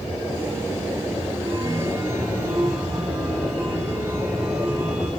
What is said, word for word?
(no speech)